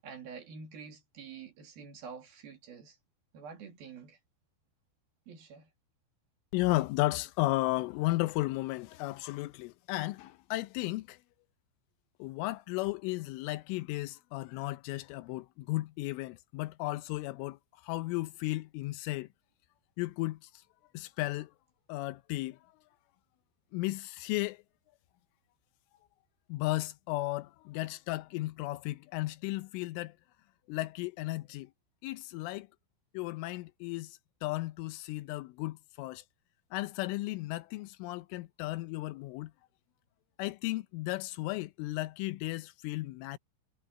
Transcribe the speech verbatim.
and uh, increase the sense of futures. What do you think? Please share. Yeah, that's a wonderful moment, absolutely. And I think what love is lucky days are not just about good events, but also about how you feel inside. You could s- spell uh, tea, miss a bus, or get stuck in traffic and still feel that lucky energy. It's like your mind is turned to see the good first, and suddenly nothing small can turn your mood. I think that's why lucky days feel magic.